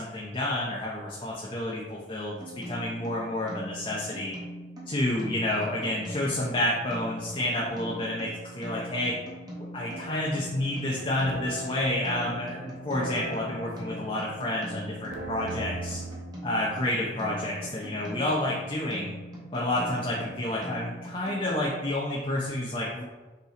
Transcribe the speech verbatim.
something done or have a responsibility fulfilled, it's becoming more and more of a necessity to, you know, again, show some backbone, stand up a little bit and make it clear like, hey, I kind of just need this done in this way. Um, for example, I've been working with a lot of friends on different projects, uh, creative projects that, you know, we all like doing, but a lot of times I can feel like I'm kind of like the only person who's like